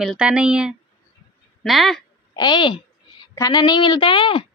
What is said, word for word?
मिलता नहीं है ना। ए खाना नहीं मिलता है।